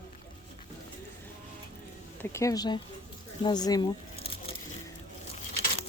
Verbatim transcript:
Таке вже на зиму.